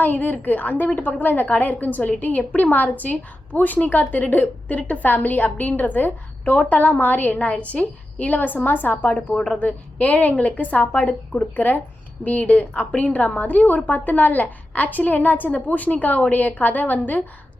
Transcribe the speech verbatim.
இது இருக்குது, அந்த வீட்டு பக்கத்தில் இந்த கடை இருக்குதுன்னு சொல்லிட்டு எப்படி மாறிச்சு, பூஷ்ணிக்காய் திருடு திருட்டு ஃபேமிலி அப்படின்றது டோட்டலாக மாறி என்ன ஆயிடுச்சு, இலவசமாக சாப்பாடு போடுறது, ஏழைங்களுக்கு சாப்பாடு கொடுக்குற வீடு அப்படின்ற மாதிரி ஒரு பத்து நாளில் ஆக்சுவலி என்னாச்சு, இந்த பூஷ்ணிக்காவோடைய கதை வந்து